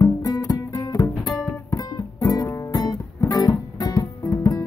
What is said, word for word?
(no speech)